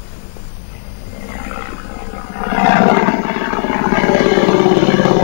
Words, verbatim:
(no speech)